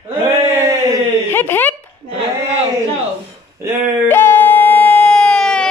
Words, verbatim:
Hey! Hip hip! Hey! Go, go! Yay!